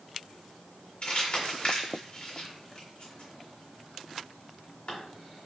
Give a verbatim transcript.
(no speech)